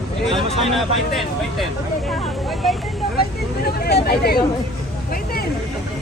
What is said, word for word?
Sama-sama na by ten, by ten. By ten, by ten. By ten.